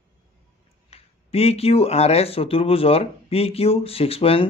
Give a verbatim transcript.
P Q R S চতুৰ্ভুজৰ P Q six point